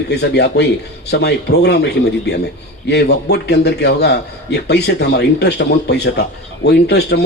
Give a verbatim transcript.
कैसा भी आप कोई सामायिक प्रोग्राम रखी मस्जिद भी हमें, ये वक्फ बोर्ड के अंदर क्या होगा, ये पैसे था हमारा इंटरेस्ट अमाउंट पैसे था, वो इंटरेस्ट